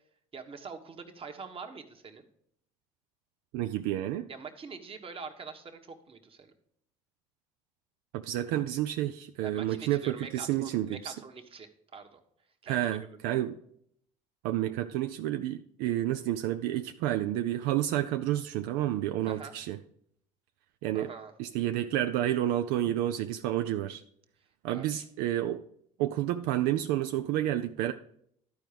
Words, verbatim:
Ya mesela okulda bir tayfan var mıydı senin? Ne gibi yani? Ya makineci böyle arkadaşların çok muydu senin? Abi zaten bizim şey e, Ya makine makineci diyorum, fakültesinin mekatron içinde hepsi. mekatronikçi pardon. He, Kendi bölümüm. kanka, abi mekatronikçi böyle bir e, nasıl diyeyim sana, bir ekip halinde bir halı saha kadrosu düşün, tamam mı? Bir on altı Haha. kişi. Yani Haha. işte yedekler dahil on altı, on yedi, on sekiz falan o civar. Abi Ya biz e, o- okulda pandemi sonrası okula geldik.